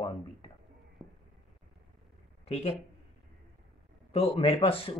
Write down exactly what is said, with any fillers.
Upon beta. ठीक है, तो मेरे पास